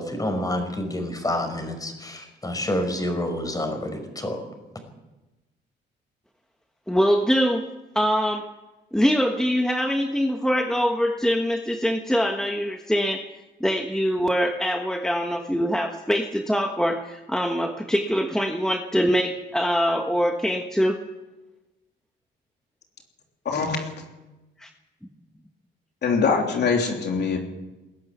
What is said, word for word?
If you don't mind, you can give me five minutes. Not sure if Zero is uh, ready to talk. Will do. Um, Zero, do you have anything before I go over to Mister Centil? I know you were saying that you were at work. I don't know if you have space to talk or um, a particular point you want to make uh, or came to. Um, indoctrination to me